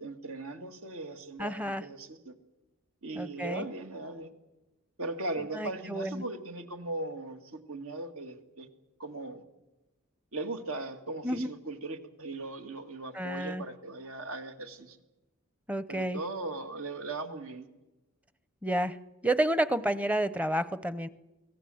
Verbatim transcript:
entrenándose, haciendo bastante Ajá. ejercicio, y le va Okey. bien, le va bien. Pero claro, él va Ay, para el qué gimnasio bueno. porque tiene como su cuñado que que es como le gusta como Ujú. fisicoculturista, y lo y lo y lo apoya Ah. para que vaya, haga ejercicio. Pero Okey. todo le le va muy bien. Ya. Yo tengo una compañera de trabajo también